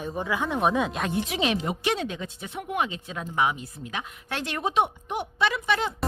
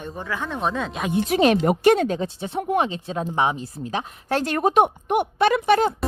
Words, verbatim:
이거를 하는 거는 야, 이 중에 몇 개는 내가 진짜 성공하겠지라는 마음이 있습니다. 자, 이제 요것도 또 빠른 빠른